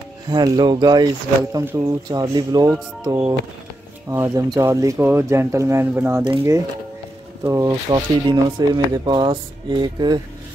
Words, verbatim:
Hello guys, welcome to Charlie vlogs. तो आज हम चार्ली को जेंटलमैन बना देंगे। तो काफ़ी दिनों से मेरे पास एक